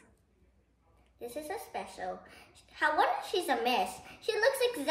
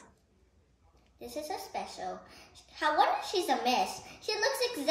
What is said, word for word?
This is so special. I wonder if she's a miss. She looks exactly